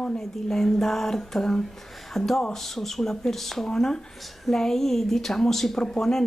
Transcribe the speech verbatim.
di land art addosso sulla persona, lei diciamo si propone